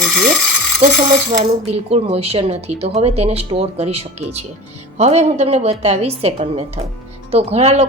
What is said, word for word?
જોઈએ તો સમજવાનું બિલકુલ મોઇશ્ચર નથી, તો હવે તેને સ્ટોર કરી શકીએ છીએ. હવે હું તમને બતાવીશ સેકન્ડ મેથડ. તો ઘણા લોકો